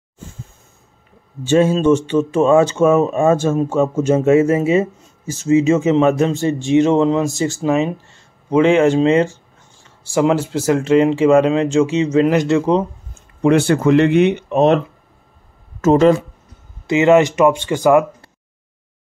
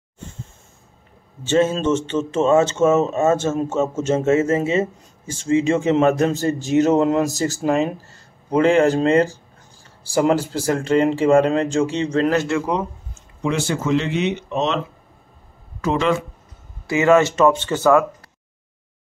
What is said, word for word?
जय हिंद दोस्तों। तो आज को आज हम आपको जानकारी देंगे इस वीडियो के माध्यम से zero one one six nine Pune Ajmer summer special train के बारे में, जो कि वेडनेसडे को पुणे से खुलेगी और टोटल तेरह स्टॉप्स के साथ